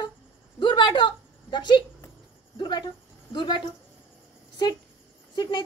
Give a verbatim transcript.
दूर बैठो दक्षी, दूर बैठो, दूर बैठो, सिट सिट नहीं